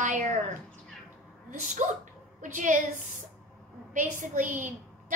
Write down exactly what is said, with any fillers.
Fire the Scoot, which is basically